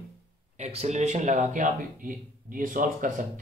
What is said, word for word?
Acceleration लगा के आप ये ये सॉल्व कर सकते हैं।